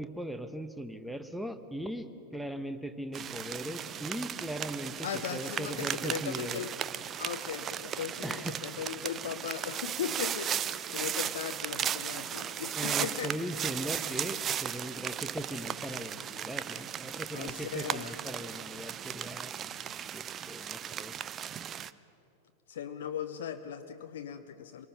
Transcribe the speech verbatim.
muy poderosa en su universo y claramente tiene poderes y claramente Ah, se ya, puede hacer ya, ver sus ya, ya, niveles. ah, ok, entonces el papá, no es verdad, no es verdad. Eh, estoy diciendo que sería un gran jefe final para la humanidad, ¿no? Otro gran jefe final para la humanidad sería, este, no sé, Ser una bolsa de plástico gigante que sale.